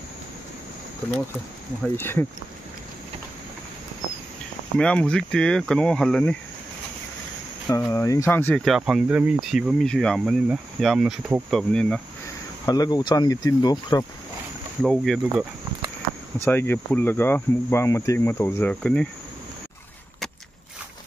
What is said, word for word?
कनो से वही मैं हुजिकते कनो हल्लनी इंसांग से क्या फंगद्रे मी थीब मीसु यामबनिना यामनसु थोक्तबनिना हल्लगा उचान गी तिन्दो खरा लौगे दुगा ngसाई गे पुल्लगा मुकबांग मतेक म तौजरकनी